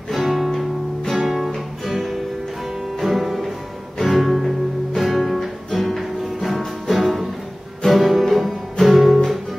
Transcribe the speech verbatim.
(no speech)